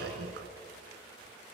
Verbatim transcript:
(no speech)